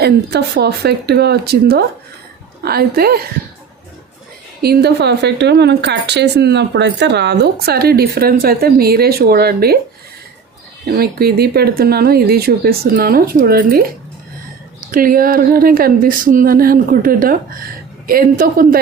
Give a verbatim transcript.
ఎంత పర్ఫెక్ట్గా వచ్చిందో. అయితే ఇంత పర్ఫెక్ట్గా మనం కట్ చేసినప్పుడు అయితే రాదు. ఒకసారి డిఫరెన్స్ అయితే మీరే చూడండి. మీకు ఇది పెడుతున్నాను, ఇది చూపిస్తున్నాను, చూడండి. క్లియర్గానే కనిపిస్తుందని అనుకుంటున్నా. ఎంతో కొంత